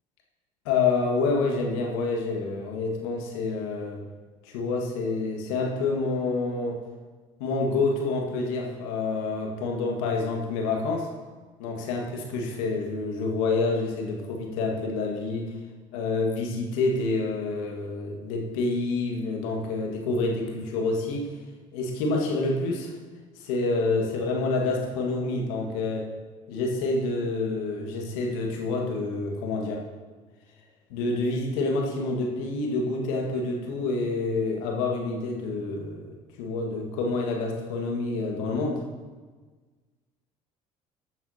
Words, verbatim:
Euh, ouais, ouais, j'aime bien voyager. euh, honnêtement, c'est, euh, tu vois, c'est, c'est un peu mon, mon go-to, on peut dire, euh, pendant, par exemple, mes vacances. Donc, c'est un peu ce que je fais. Je, je voyage, j'essaie de profiter un peu de la vie, euh, visiter des, euh, des pays, euh, donc euh, découvrir des cultures aussi. Et ce qui m'attire le plus, c'est euh, c'est vraiment la gastronomie. Donc, euh, j'essaie de, j'essaie de, tu vois, de, comment dire, de, de visiter le maximum de pays, de goûter un peu de tout et avoir une idée de, tu vois, de comment est la gastronomie euh, dans le monde.